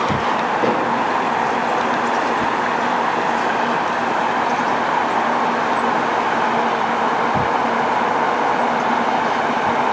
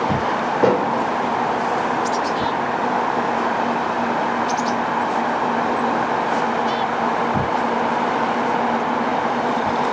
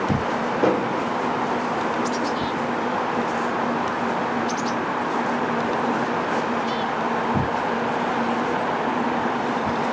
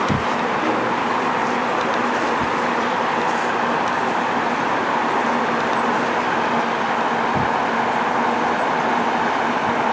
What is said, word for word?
(no speech)